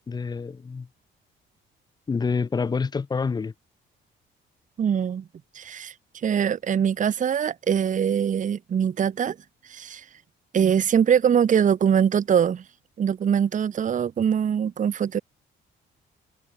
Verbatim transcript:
de, de, para poder estar pagándole. Mm. Que en mi casa, eh, mi tata eh, siempre como que documentó todo. Documentó todo como con fotos.